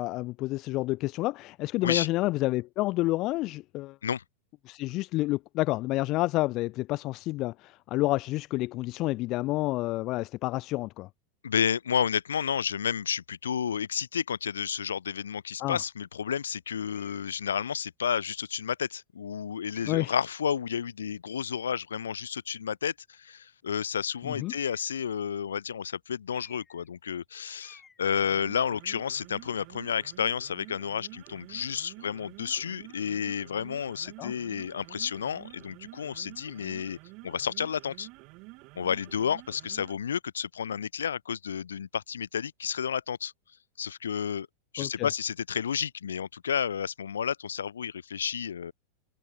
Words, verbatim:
à à vous poser ce genre de questions-là. Est-ce que de manière Oui. générale, vous avez peur de l'orage? Heu, Non. ou c'est juste le le c d'accord, de manière générale, ça va, vous avez vous êtes pas sensible à à l'orage, c'est juste que les conditions évidemment, heu, voilà, c'était pas rassurantes, quoi? Beh, moi honnêtement non, je même je suis plutôt excité quand il y a de ce genre d'événement qui se Ah. passe, mais le problème c'est que généralement c'est pas juste au-dessus de ma tête ou et les Oui. rares fois où il y a eu des gros orages vraiment juste au-dessus de ma tête, heu, ça a souvent Mmh mh. été assez, heu, on va dire, ça peut être dangereux, quoi, donc heu heu, là en l'occurrence, c'était un peu ma première expérience avec un orage qui me tombe juste vraiment dessus et vraiment D'accord. c'était impressionnant et donc du coup, on s'est dit: «Mais on va sortir de la tente. On va aller dehors parce que ça vaut mieux que de se prendre un éclair à cause de d'une partie métallique qui serait dans la tente». Sauf que je sais pas OK. si c'était très logique, mais en tout cas, heu, à ce moment-là, ton cerveau il réfléchit, heu